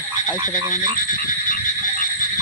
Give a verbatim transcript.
আইসা দেখো বন্ধুরা।